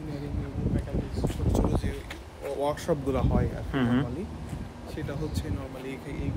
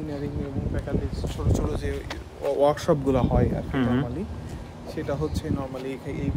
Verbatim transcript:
engineering এবং mechanics ছোট ছোট যে ওয়ার্কশপগুলো হয় নরমালি, সেটা হচ্ছে নরমালি এই